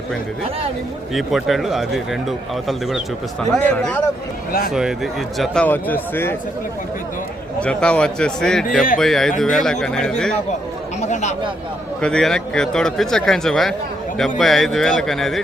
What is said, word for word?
అయిపోయింది ఇది. ఈ పొట్టేళ్ళు అది రెండు అవతలది కూడా చూపిస్తాను ఒకసారి. సో ఇది ఈ జత వచ్చేసి జత వచ్చేసి డెబ్బై ఐదు వేలకు అనేది కొద్దిగా తోడ పిచ్చ కంచవా డెబ్బై ఐదు వేలకు అనేది